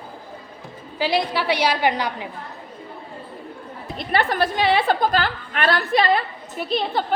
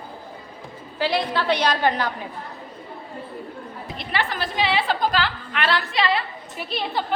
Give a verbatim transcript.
पहले इतना तैयार करना अपने को। इतना समझ में आया सबको, काम आराम से आया, क्योंकि ये सब